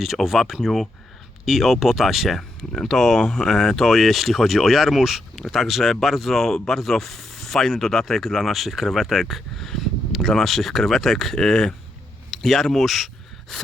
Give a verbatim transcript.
o wapniu i o potasie. To, to jeśli chodzi o jarmuż. Także bardzo, bardzo fajny dodatek dla naszych krewetek. Dla naszych krewetek. Jarmuż